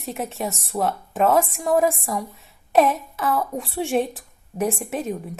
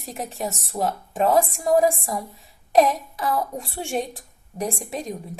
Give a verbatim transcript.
significa que a sua próxima oração é a, o sujeito desse período.